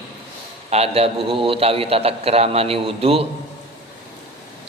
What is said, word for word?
adabuhu utawi tata kramani wudu